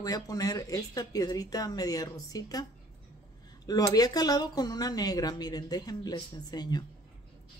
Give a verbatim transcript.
Voy a poner esta piedrita media rosita. Lo había calado con una negra, miren, déjenme les enseño.